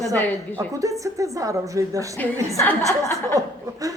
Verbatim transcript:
За... А куди це ти зараз вже йдеш на тимчасово?